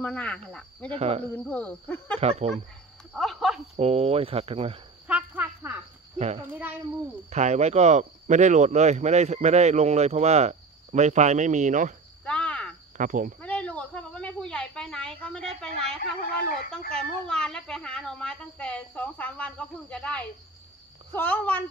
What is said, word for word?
มาหน้าค่ะล่ะไม่ได้คนลื่นเพอครับผมโอ้ยขัดกันมาคักคักค่ะที่ก็ไม่ได้มูถ่ายไว้ก็ไม่ได้โหลดเลยไม่ได้ไม่ได้ลงเลยเพราะว่า Wi-Fi ไม่มีเนาะจ้าครับผมไม่ได้โหลดค่ะเพราะว่าแม่ผู้ใหญ่ไปไหนก็ไม่ได้ไปไหนค่ะเพราะว่าโหลดตั้งแต่เมื่อวานแล้วไปหาหน่อไม้ตั้งแต่สองสามวันก็เพิ่งจะได้สองวัน